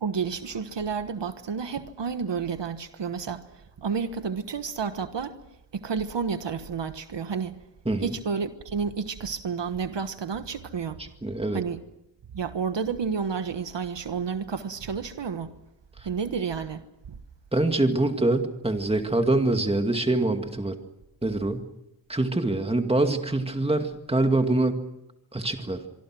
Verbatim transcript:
O gelişmiş ülkelerde baktığında hep aynı bölgeden çıkıyor. Mesela Amerika'da bütün startuplar e, Kaliforniya tarafından çıkıyor. Hani Hı hı. hiç böyle ülkenin iç kısmından, Nebraska'dan çıkmıyor. Evet. Hani ya orada da milyonlarca insan yaşıyor. Onların kafası çalışmıyor mu? E, nedir yani? Bence burada hani zekadan da ziyade şey muhabbeti var. Nedir o? Kültür ya. Hani bazı kültürler galiba buna açıklar.